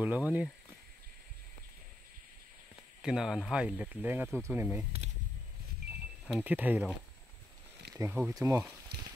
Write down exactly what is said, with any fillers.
lo mani kina an hai let lenga chu chu ni mai han thi thei lo teng ho hi chu mo